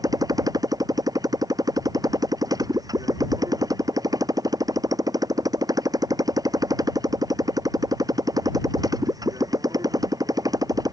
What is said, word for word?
(no speech)